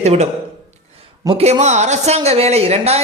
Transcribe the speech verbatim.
விடும். முக்கியமாக அரசாங்க வேலை இரண்டாயிரத்தி